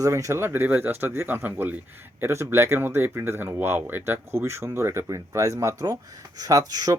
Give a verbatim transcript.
যাবে ইনশাল্লাহ ডেলিভারি চার্জটা দিয়ে কনফার্ম করলি। এটা হচ্ছে ব্ল্যাকের মধ্যে এই প্রিন্টটা দেখেন, ওয়াও এটা খুবই সুন্দর একটা প্রিন্ট, প্রাইস মাত্র সাতশো